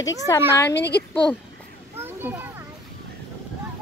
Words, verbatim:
Dedik sen mermini git bul.